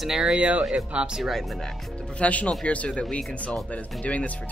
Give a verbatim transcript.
scenario, it pops you right in the neck. The professional piercer that we consult that has been doing this for